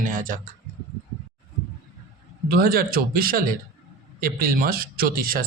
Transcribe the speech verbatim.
নেওয়া যাক। দু হাজার চব্বিশ সালের এপ্রিল মাস জ্যোতিষশাস্ত্র